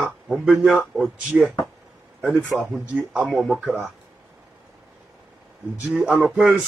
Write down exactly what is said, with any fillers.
Mombenya ogie ani fa hudi ama omokra nji anopen